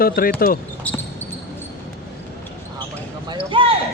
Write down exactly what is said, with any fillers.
to, three two.